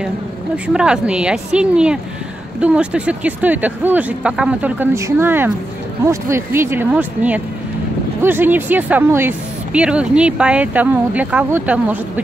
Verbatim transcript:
В общем, разные осенние. Думаю, что все-таки стоит их выложить, пока мы только начинаем. Может, вы их видели, может, нет. Вы же не все со мной с первых дней, поэтому для кого-то, может быть,